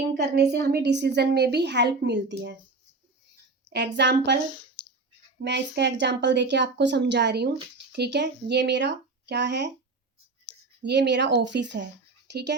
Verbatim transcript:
करने से हमें डिसीजन में भी हेल्प मिलती है। एग्जाम्पल, मैं इसका एग्जाम्पल देके आपको समझा रही हूँ, ठीक है। ये मेरा क्या है, ये मेरा ऑफिस है, ठीक है।